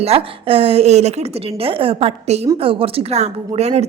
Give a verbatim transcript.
ഏലക്ക എടുത്തിട്ടുണ്ട്, പട്ടയും കുറച്ച് ഗ്രാമ്പും കൂടിയാണ് എടുത്തിട്ടുള്ളത്.